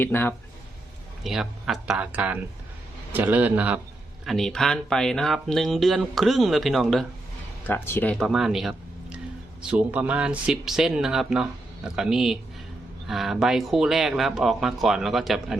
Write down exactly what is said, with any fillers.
นะครับนี่ครับอัตราการเจริญนะครับอันนี้ผ่านไปนะครับหนึ่งเดือนครึ่งเลยพี่น้องเด้อกะชีได้ประมาณนี้ครับสูงประมาณสิบเซนนะครับเนาะแล้วก็มีใบคู่แรกนะครับออกมาก่อนแล้วก็จะอัน